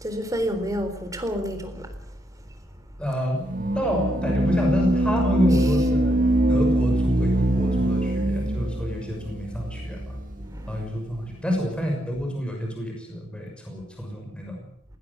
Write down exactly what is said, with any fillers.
就是分有没有狐臭那种吧。呃，倒感觉不像，但是他们跟我说是德国猪和英国猪的区别，就是说有些猪没上学嘛，然后有猪放上去，但是我发现德国猪有些猪也是会抽抽这种那种